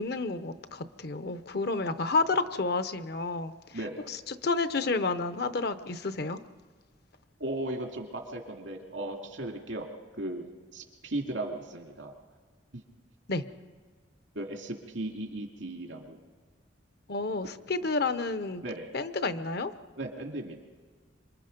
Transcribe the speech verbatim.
있는 것 같아요. 어, 그러면 약간 하드락 좋아하시면 네. 혹시 추천해 주실 만한 하드락 있으세요? 오, 이건 좀 빡셀 건데, 어, 추천해드릴게요. 그, 스피드라고 있습니다. 네. 그, 에스-피-이-이-D라고. 어, 스피드라는 네네. 밴드가 있나요? 네, 밴드입니다.